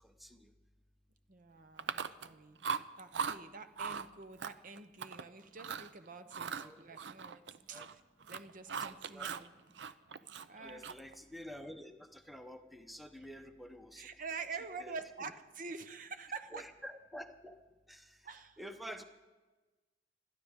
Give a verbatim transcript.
Continue. Yeah, actually, that hey, that end goal, that end game. I mean, if you just think about it, you'll be like, you know what? Let me just continue. Ah, Honestly, like today now when they just talking about pay, so the way everybody was so and like everyone concentrated. was active. In fact,